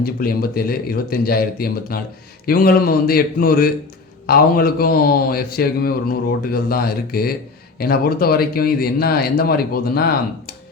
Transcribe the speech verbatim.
அஞ்சு புள்ளி எண்பத்தேழு இருபத்தஞ்சாயிரத்தி எண்பத்தி நாலு இவங்களும் வந்து எட்நூறு அவங்களுக்கும் எஃப்சிஐக்குமே ஒரு நூறு ஓட்டுகள் தான் இருக்குது. என்னை பொறுத்த வரைக்கும் இது என்ன எந்த மாதிரி போகுதுன்னா